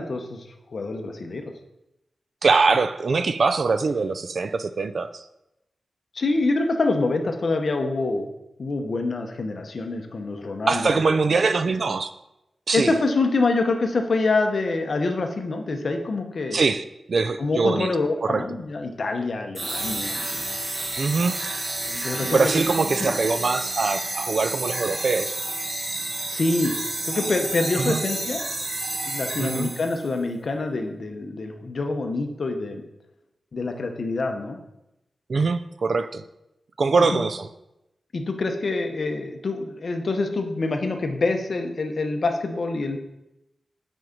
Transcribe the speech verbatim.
todos esos jugadores brasileños. Claro, un equipazo Brasil de los sesenta, setenta. Sí, yo creo que hasta los noventas todavía hubo, hubo buenas generaciones con los Hasta como Ronaldos. el Mundial del dos mil dos. Esa fue su Sí, última, yo creo que ese fue ya de adiós Brasil, ¿no? Desde ahí como que sí, de tomó Jogo control de Bonito, Europa, correcto. ¿no? Ya Italia, Alemania, Ujú. creo que fue Brasil como que se apegó más a, a jugar como los europeos. Sí, creo que per- perdió su Ujú, esencia ujú. latinoamericana, sudamericana del, del, del juego bonito y de, de la creatividad, ¿no? Ujú, correcto. ¿Y Concuerdo con tú, eso. y tú crees que, eh, tú, entonces tú me imagino que ves el, el, el básquetbol y el,